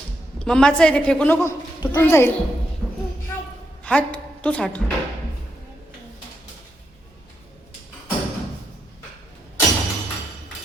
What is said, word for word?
मम्माचं आहे ते फेकू नको, तुटून जाईल. हाट, तूच हाट.